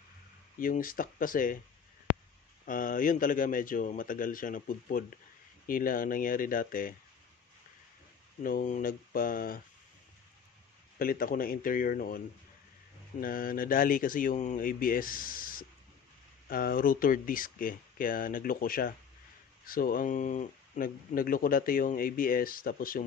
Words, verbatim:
Yung stock kasi, uh, yun talaga medyo matagal siya na pudpud. Yun lang ang nangyari dati. Nung nagpa palit ako ng interior noon, na nadali kasi yung A B S uh, rotor disc eh. Kaya nagloko siya. So, ang nag, nagloko dati yung A B S, tapos yung